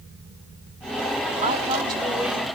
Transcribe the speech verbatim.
How come you win?